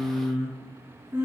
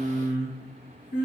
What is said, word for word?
(no speech)